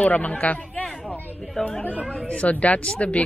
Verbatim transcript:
Ramangka. So that's the big